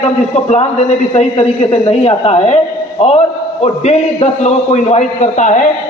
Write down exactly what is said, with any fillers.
जिसको प्लान देने भी सही तरीके से नहीं आता है और वो डेली दस लोगों को इनवाइट करता है।